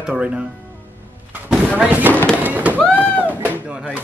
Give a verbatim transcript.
right now. Right here, man. Woo! How you doing? How you